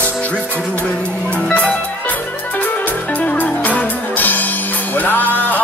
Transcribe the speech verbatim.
drifted away. Well, I